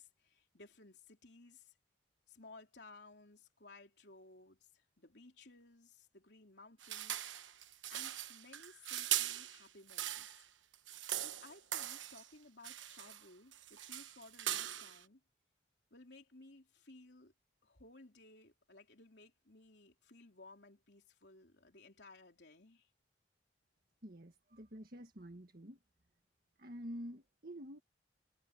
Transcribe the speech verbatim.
different cities, small towns, quiet roads, the beaches, the green mountains, and many simply happy moments. But I think talking about travel with you for a long time will make me feel whole day, like it'll make me feel warm and peaceful uh, the entire day. Yes, the pleasure is mine too. And you know,